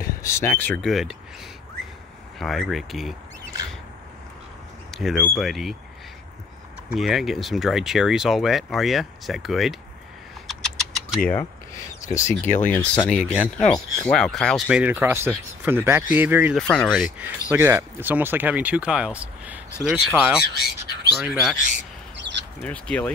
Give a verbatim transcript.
Snacks are good. Hi, Ricky. Hello, buddy. Yeah, getting some dried cherries all wet, are you? Is that good? Yeah. Let's go see Gilly and Sunny again. Oh, wow. Kyle's made it across the from the back of the aviary to the front already. Look at that. It's almost like having two Kyles. So there's Kyle running back. And there's Gilly.